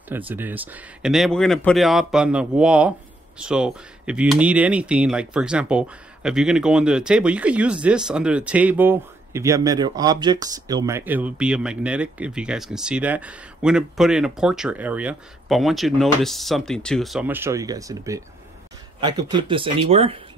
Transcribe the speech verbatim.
as it is. And then we're going to put it up on the wall. So if you need anything, like for example, if you're going to go under the table, you could use this under the table. If you have metal objects, it'll it will be a magnetic, if you guys can see that. We're going to put it in a portrait area, but I want you to notice something too. So I'm going to show you guys in a bit. I could clip this anywhere.